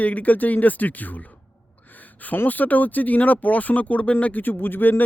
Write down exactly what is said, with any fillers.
Agriculture ইন্ডাস্ট্রির কী হলো? সমস্যাটা হচ্ছে যে ইনারা পড়াশোনা করবেন না, কিছু বুঝবেন না,